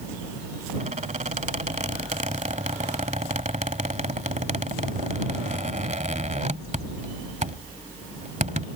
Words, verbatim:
(no speech)